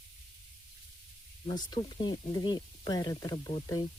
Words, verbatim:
Наступні дві перед роботою.